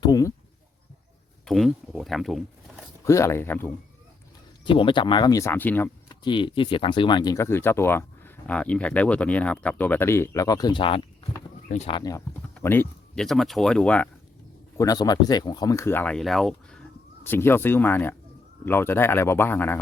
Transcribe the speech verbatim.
ถุงถุงโอ้โหแถมถุงเพื่ออะไรแถมถุงที่ผมไปจับมาก็มีสามชิ้นครับที่ที่เสียตังค์ซื้อมาจริงก็คือเจ้าตัวอ่า Impact Diver ตัวนี้นะครับกับตัวแบตเตอรี่แล้วก็เครื่องชาร์จเครื่องชาร์จเนี่ยครับวันนี้เดี๋ยวจะมาโชว์ให้ดูว่าคุณสมบัติพิเศษของเขามันคืออะไรแล้วสิ่งที่เราซื้อมาเนี่ยเราจะได้อะไรบ้างนะครับ